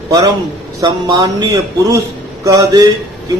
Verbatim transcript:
परम सम्माननीय पुरुष कह दे कि